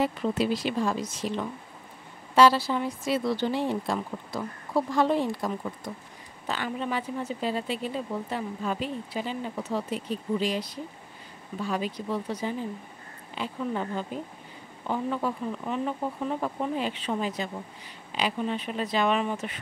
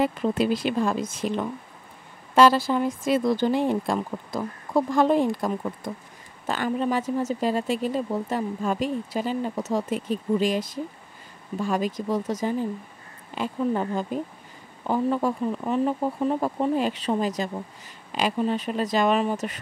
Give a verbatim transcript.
এক প্রতিবেশী ভাবি ছিল। তারা স্বামী স্ত্রী দুজনেই ইনকাম করত, খুব ভালো ইনকাম করত। তো আমরা মাঝে মাঝে বেড়াতে গেলে বলতাম, ভাবি চলেন না কোথাও থেকে ঘুরে আসি। ভাবি কি বলতো জানেন? এখন না ভাবি, অন্য কখনো অন্য কখনো বা কোনো এক সময় যাব, এখন আসলে যাওয়ার মতো